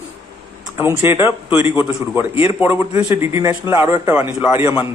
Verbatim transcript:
এবং সে এটা তৈরি করতে শুরু করে। এর পরবর্তীতে সে ডিডি ন্যাশনালে আরও একটা বানিয়েছিল, আরিয়ামান